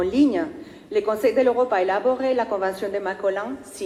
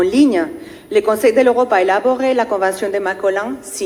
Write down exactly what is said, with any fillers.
En ligne, le Conseil de l'Europe a élaboré la Convention de Macolin,